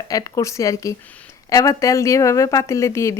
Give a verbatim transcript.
Add করছি আর কি। এবার তেল দিয়ে এভাবে পাতিলে দিয়ে